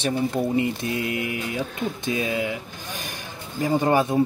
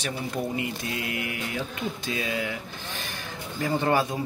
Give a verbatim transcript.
Siamo un po' uniti a tutti e abbiamo trovato un